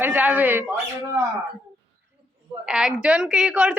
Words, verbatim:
যাবে একজন কি করছে